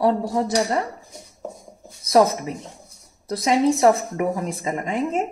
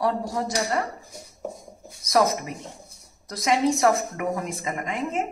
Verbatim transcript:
और बहुत ज़्यादा सॉफ्ट भी नहीं, तो सेमी सॉफ्ट डो हम इसका लगाएंगे।